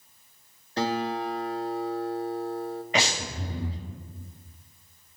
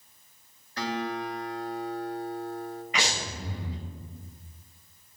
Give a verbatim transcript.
(no speech)